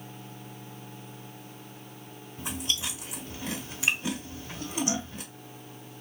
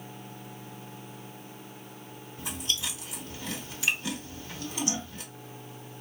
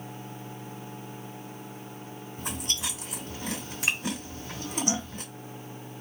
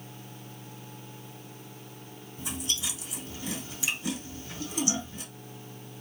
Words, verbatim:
(no speech)